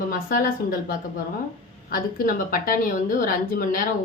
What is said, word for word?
மசாலா சுண்டல் பார்க்க போகிறோம். அதுக்கு நம்ம பட்டாணியை வந்து ஒரு அஞ்சு மணி நேரம்